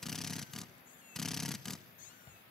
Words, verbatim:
(no speech)